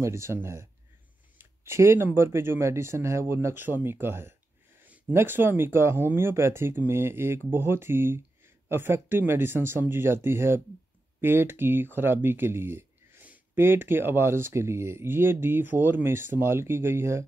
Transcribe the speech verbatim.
Medicine है। छः number पे जो मेडिसिन है वो नक्सवामिका है। नक्सवामिका होम्योपैथिक में एक बहुत ही इफ़ेक्टिव मेडिसिन समझी जाती है पेट की ख़राबी के लिए, पेट के अवारस के लिए। ये डी फोर में इस्तेमाल की गई है।